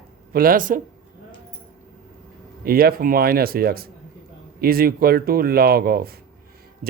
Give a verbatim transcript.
plus F minus x is equal to log of,